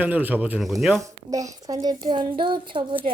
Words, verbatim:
반대편으로 접어주는군요. 네, 반대편도 접어줘요.